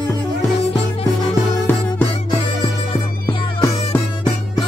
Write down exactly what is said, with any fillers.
(no speech)